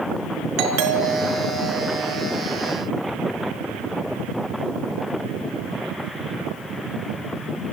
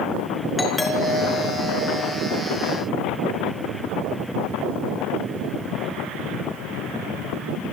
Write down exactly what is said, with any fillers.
(no speech)